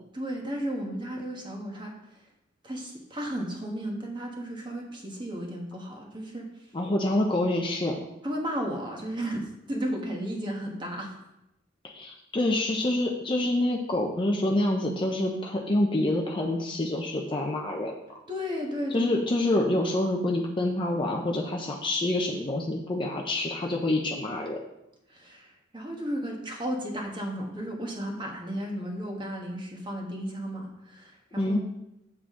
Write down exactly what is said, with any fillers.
对，但是我们家这个小狗它它喜它很聪明，但它就是稍微脾气有一点不好，就是然后我家的狗也是。它会骂我，就是就对我感觉意见很大。对，是就是就是那狗不是说那样子，就是喷用鼻子喷气，就是在骂人吗？对对对就是就是有时候如果你不跟它玩，或者它想吃一个什么东西，你不给它吃，它就会一直骂人。然后就是个超级大酱种，就是我喜欢把它那些什么肉干啊、零食放在冰箱嘛，然后嗯